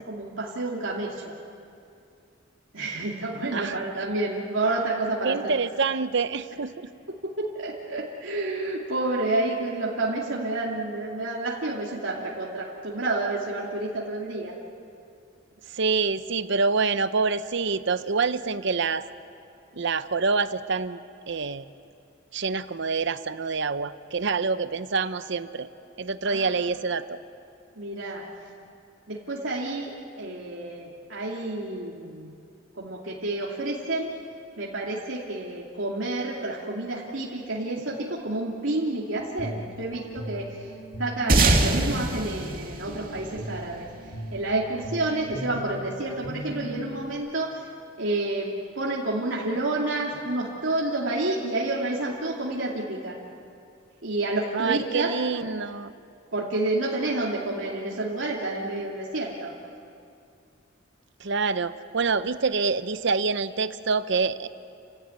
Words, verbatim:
como un paseo en camello. Está bueno para también, por otra cosa para Qué hacer. interesante. Pobre, ahí los camellos me dan, me dan lástima, porque yo estaba recontra acostumbrado a llevar turistas todo el día. Sí, sí, pero bueno, pobrecitos. Igual dicen que las, las jorobas están eh, llenas como de grasa, no de agua, que era algo que pensábamos siempre. El otro día leí ese dato. Mirá, después ahí eh, hay como que te ofrecen, me parece que comer las comidas típicas y eso, tipo como un picnic que hacen. Yo he visto que acá, lo mismo hacen en, en otros países árabes. En las excursiones te llevan por el desierto, por ejemplo, y en un momento eh, ponen como unas lonas, unos toldos ahí, y ahí organizan todo comida típica. Y a los turistas, ¡ay, qué lindo! Porque no tenés dónde comer en esos lugares, están en medio del desierto. Claro. Bueno, viste que dice ahí en el texto que